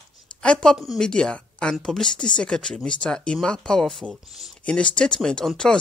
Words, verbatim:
I P O B Media and Publicity Secretary Mister Emma Powerful, in a statement on Thursday,